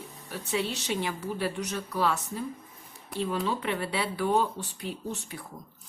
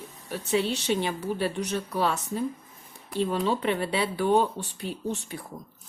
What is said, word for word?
це рішення буде дуже класним і воно приведе до успіху.